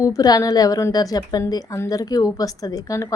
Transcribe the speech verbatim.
ఊపి రానోళ్ళు ఎవరు ఉంటారు చెప్పండి? అందరికీ ఊపి వస్తుంది. కానీ